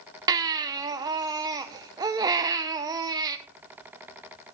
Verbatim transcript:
(no speech)